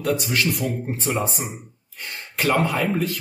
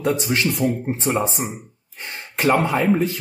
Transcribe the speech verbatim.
dazwischen funken zu lassen. Klammheimlich